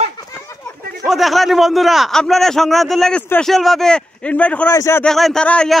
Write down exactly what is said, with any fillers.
ও দেখলেন বন্ধুরা আপনারা সংক্রান্তির লাগে স্পেশাল ভাবে ইনভাইট করা হয়েছে দেখলেন তারা